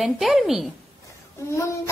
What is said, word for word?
Then tell me.